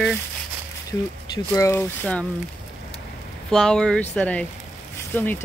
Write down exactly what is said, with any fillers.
to to grow some flowers that I still need to